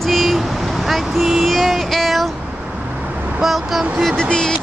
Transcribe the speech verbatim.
G I T A L. Welcome to the D